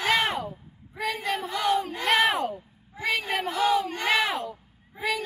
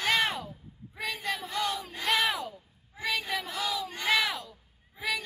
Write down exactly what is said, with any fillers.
now. Bring them home now. Bring them home now.